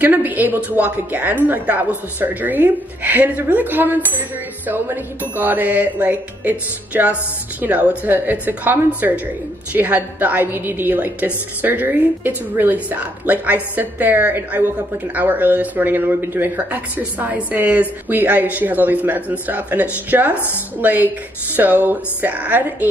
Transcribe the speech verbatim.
gonna be able to walk again. Like that was the surgery. And it's a really common surgery. So many people got it. Like it's just, you know, it's a it's a common surgery. She had the I B D D like disc surgery. It's really sad. Like I sit there and I woke up like an hour early this morning and we've been doing her exercises. We I she has all these meds and stuff and it's just like so sad.